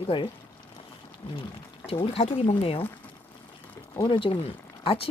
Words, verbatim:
이걸 음, 우리 가족이 먹네요. 오늘 지금 아침